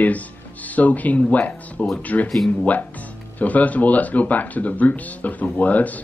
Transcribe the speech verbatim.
is soaking wet or dripping wet. So first of all, let's go back to the roots of the words.